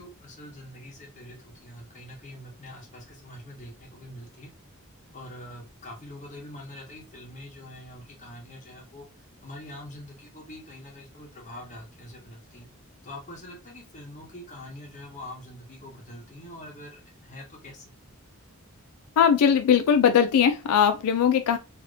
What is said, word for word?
तो असल ज़िंदगी से प्रेरित होती हैं और कहीं न कहीं हमें अपने आस-पास के समाज में देखने को भी मिलती है। और काफ़ी लोगों का तो ये भी मानना रहता है कि फ़िल्में जो हैं या उनकी कहानियाँ जो हैं वो हमारी आम ज़िंदगी को भी कहीं न कहीं इस पे कोई प्रभाव डालती हैं, उसे बदलती हैं। तो आपको ऐसा लगता है कि फ़िल्मों की कहानियाँ जो हैं वो आम ज़िंदगी को बदलती हैं और अगर हैं तो कैसे? हाँ, जिल बिल्कुल बदलती हैं। अ, फ़िल्मों की कहा